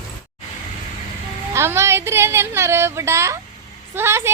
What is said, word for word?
అమ్మ ఇద్దరు ఏం తింటున్నారు బిడ్డ సుహాస్